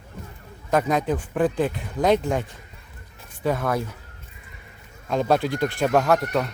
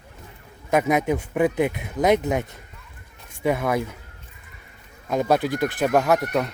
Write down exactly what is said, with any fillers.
Так, знаєте, впритик ледь-ледь встигаю. Але бачу, діток ще багато, то